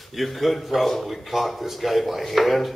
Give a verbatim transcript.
You could probably cock this guy by hand.